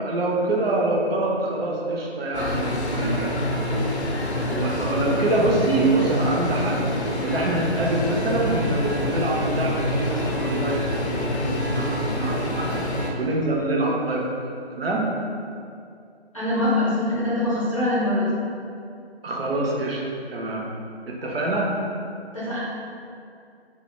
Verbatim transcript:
لو كده لو غلط خلاص قشطة يعني و ولو كده بُصّي، بُصّي أنا عندي حل، إن إحنا نتقابل مثلًا وإحنا بنلعب اللعبة دي مثلًا online وننزل نلعب live وكده، تمام؟ أنا موافقة، بس أنت كده هتبقى خسران المرّة دي. خلاص قشطة، تمام، اتفقنا؟ اتفقنا.